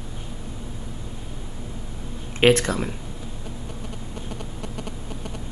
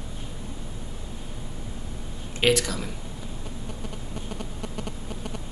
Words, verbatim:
It's coming.